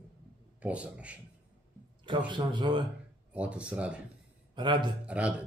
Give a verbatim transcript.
pozamašan. Kako se on zove? Otac Rade. Rade? Rade.